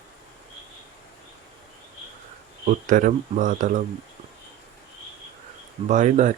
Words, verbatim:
ഉത്തരം മാതളം. By